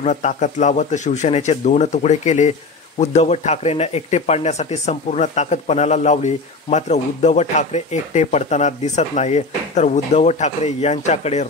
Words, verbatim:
पूर्ण ताकद लावत शिवसेनेचे दोन तुकडे केले। उद्धव ठाकरेंना एकटे पाडण्यासाठी संपूर्ण ताकद पणाला लावली, मात्र उद्धव ठाकरे एकटे पडताना दिसत नाही, तर उद्धव ठाकरे यांच्याकडे